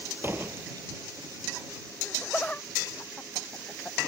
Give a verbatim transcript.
(no speech)